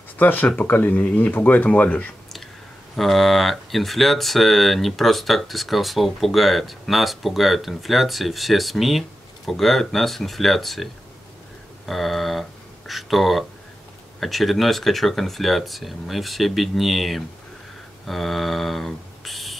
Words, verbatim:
старшее поколение и не пугает молодежь? Инфляция, не просто так ты сказал слово «пугает». Нас пугают инфляцией, все СМИ пугают нас инфляцией. Что очередной скачок инфляции, мы все беднеем,